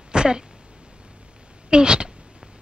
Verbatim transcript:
సరే, నీ ఇష్టం.